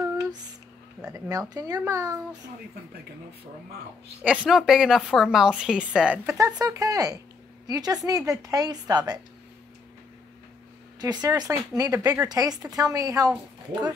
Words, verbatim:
Let it melt in your mouth. It's not even big enough for a mouse. It's not big enough for a mouse, he said. But that's okay. You just need the taste of it. Do you seriously need a bigger taste to tell me how good?